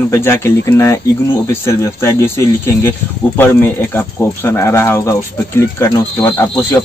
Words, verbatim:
पे जाके लिखना है इग्नू ऑफिशियल वेबसाइट। जैसे लिखेंगे ऊपर में एक आपको ऑप्शन आ रहा होगा, उस पर क्लिक करना। उसके बाद आपको